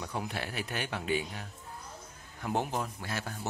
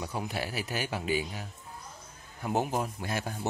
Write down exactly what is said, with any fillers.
mà không thể thay thế bằng điện hai mươi bốn vôn, mười hai, ba mươi bốn